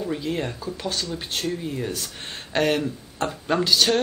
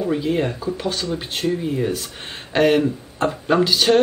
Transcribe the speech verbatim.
over a year, could possibly be two years. Um, I'm determined